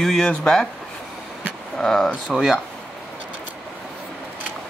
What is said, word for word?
few years back. Uh, so yeah.